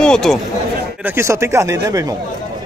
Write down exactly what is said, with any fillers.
Ponto. Aqui só tem carneiro, né, meu irmão?